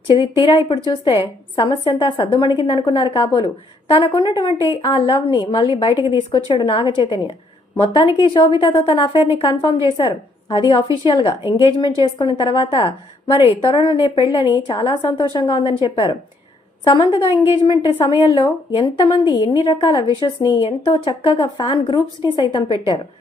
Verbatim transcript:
చిది తీరా ఇప్పుడు చూస్తే సమస్య అంతా సద్దుమణికింది అనుకున్నారు కాబోలు. తనకున్నటువంటి ఆ లవ్ ని మళ్ళీ బయటికి తీసుకొచ్చాడు నాగ చైతన్య. మొత్తానికి శోభితతో తన అఫేర్ ని కన్ఫర్మ్ చేశారు. అది అఫీషియల్ గా ఎంగేజ్మెంట్ చేసుకున్న తర్వాత మరి త్వరలోనే పెళ్ళని చాలా సంతోషంగా ఉందని చెప్పారు. సమంతతో ఎంగేజ్మెంట్ సమయంలో ఎంతమంది ఎన్ని రకాల విషెస్ ని ఎంతో చక్కగా ఫ్యాన్ గ్రూప్స్ ని సైతం పెట్టారు.